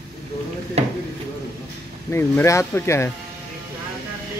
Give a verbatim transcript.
नहीं, मेरे हाथ पर क्या है?